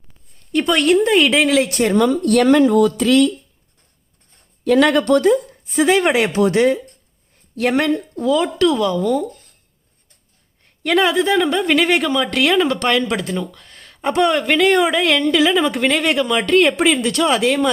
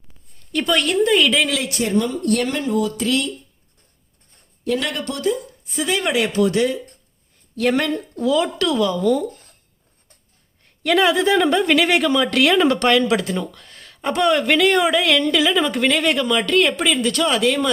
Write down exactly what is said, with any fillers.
இப்போ இந்த இடைநிலை சேர்மம் எம் என் ஓ த்ரீ என்னாக போகுது, சிதைவடைய போகுது எம் என் ஓ டூவாகவும். ஏன்னா அதுதான் நம்ம வினைவேக மாற்றியாக நம்ம பயன்படுத்தணும். அப்போ வினையோட எண்டில் நமக்கு வினைவேக மாற்றி எப்படி இருந்துச்சோ அதே மாதிரி